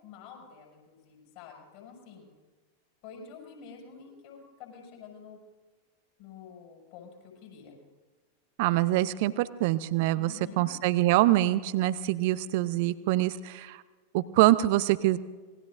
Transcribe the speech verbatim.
mal dela, inclusive, sabe? Então, assim, foi de ouvir mesmo e que eu acabei chegando no, no ponto que eu queria. Ah, mas é isso que é importante, né, você Uhum. consegue realmente, né, seguir os teus ícones, o quanto você quis